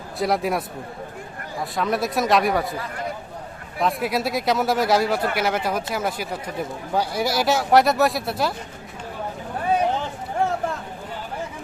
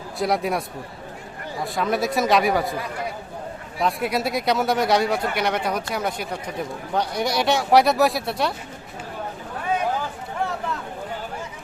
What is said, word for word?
জেলা দিনাজপুর। আর সামনে দেখছেন গাভী বাছুর। আজকে এখান থেকে কেমন দামে গাভী বাছুর কেনা বেচা হচ্ছে আমরা সে তথ্য দেবো। এটা কয় দাঁত বয়সের চাচা?